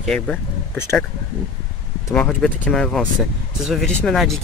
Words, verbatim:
jakby, puszczak. Tu ma choćby takie małe wąsy. Co złowiliśmy na dzikie